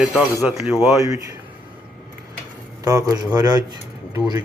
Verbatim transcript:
І так затлівають, також горять дуже